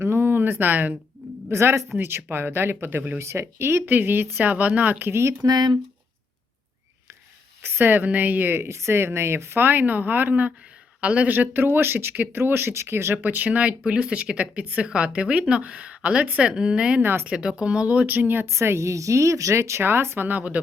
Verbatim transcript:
ну, не знаю, зараз не чіпаю, далі подивлюся. І дивіться, вона квітне, все в неї, все в неї файно, гарно, але вже трошечки, трошечки вже починають пелюсточки так підсихати, видно, але це не наслідок омолодження, це її вже час, вона буде